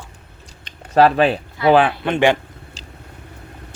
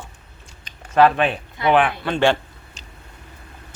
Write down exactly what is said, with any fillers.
ชาร์จไว้เพราะว่ามันแบต